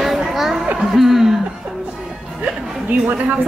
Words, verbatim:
Do you want to have